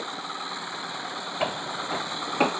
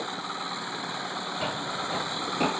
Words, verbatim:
(no speech)